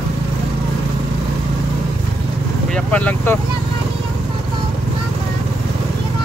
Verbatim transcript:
Kuyapan lang to.